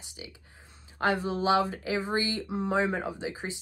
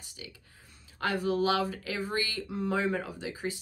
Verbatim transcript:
fantastic. I've loved every moment of the Christmas